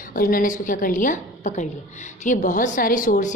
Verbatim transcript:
और इन्होंने इसको क्या कर लिया, पकड़ लिया। तो ये बहुत सारे सोर्सेज